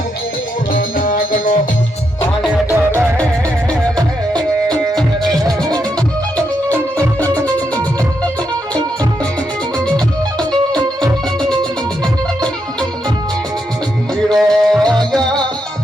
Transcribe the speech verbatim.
Hero